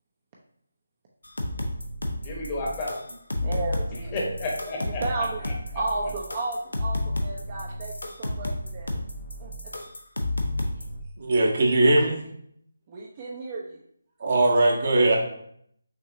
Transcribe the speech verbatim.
Here we go. I found it. And you found it. Awesome, awesome, awesome, man. God, thank you so much for that. Yeah, can you hear me? We can hear you. All right, go ahead.